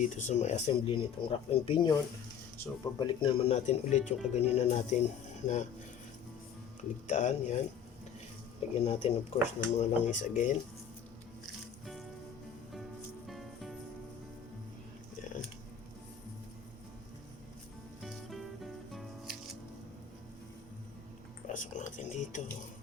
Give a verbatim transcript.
dito sa may assembly nitong rack and pinion. So pabalik naman natin ulit yung kaganina natin na kaligtaan. Yan, lagyan natin of course ng mga langis again. Yan. Pasok natin dito.